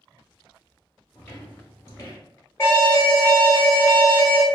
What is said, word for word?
(no speech)